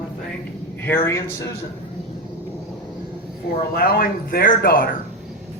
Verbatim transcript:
I want to thank Harry and Susan for allowing their daughter